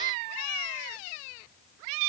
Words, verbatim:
(no speech)